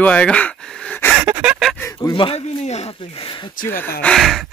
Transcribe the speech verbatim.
आएगा भी नहीं यहाँ पे। अच्छी बता रहा